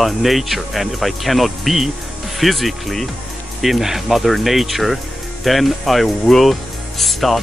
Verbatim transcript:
nature. And if I cannot be physically in Mother Nature, then I will start